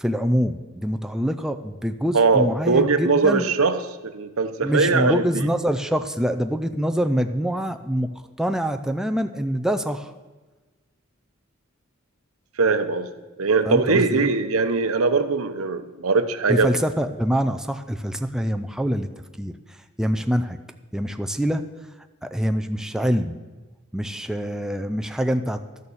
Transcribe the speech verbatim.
في العموم، دي متعلقة بجزء اه، معين بوجهة نظر جدا. الشخص مش الفلسفية او بوجهة نظر الدين. الشخص، لا، ده بوجهة نظر مجموعة مقتنعة تماما ان ده صح. فاهم قصدي؟ هي طب فهمت ايه قصدي؟ ايه يعني انا برضو م- ما قريتش حاجة في. الفلسفة بمعنى أصح، الفلسفة هي محاولة للتفكير، هي مش منهج، هي مش وسيلة، هي مش مش علم، مش آه، مش حاجة انت